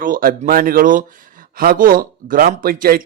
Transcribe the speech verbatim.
ಅಭಿಮಾನಿಗಳು ಹಾಗೂ ಗ್ರಾಮ ಪಂಚಾಯತ್